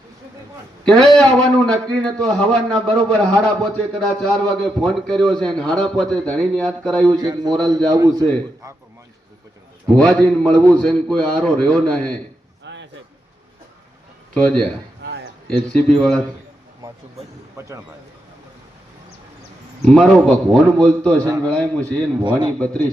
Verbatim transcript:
કે આવવાનું નક્કી નતું. હવાના બરોબર હાડા પોચે કદાચ ચાર વાગે ફોન કર્યો છે અને હાડા પોચે ધણીને યાદ કરાયું છે કે મોરલ જવું છે, ભુવાજીને મળવું છે ને કોઈ આરો રહ્યો ના હે ચોજ્યા એચસીબી વાળા મારો ભગવાન બોલતો છે વેળાએ હું છે ભવાની બત્રીસ